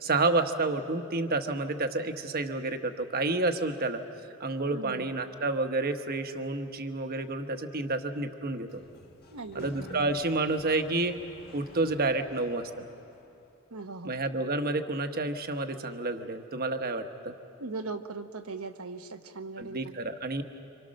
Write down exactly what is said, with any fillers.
सहा वाजता उठून तीन तासामध्ये त्याचा एक्सरसाइज वगैरे करतो. काहीही असेल त्याला. अंघोळ, पाणी, हं. नाश्ता वगैरे फ्रेश होऊन जिम वगैरे करून त्याचं तीन तासात निपटून घेतो. आता अगदी दुसरा बरोबर. आळशी माणूस आहे, की उठतोच डायरेक्ट नऊ वाजता. हो, हो, मग ह्या हो. दोघांमध्ये कुणाच्या आयुष्यामध्ये चांगलं घडेल? तुम्हाला काय वाटतं? जो लवकर उठतो त्याच्याच आयुष्यात छान घडेल अगदी खरं नक्की. आणि